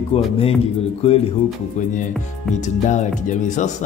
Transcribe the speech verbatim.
kwa mengi kweli huku kwenye mitandao ya kijamii. Sasa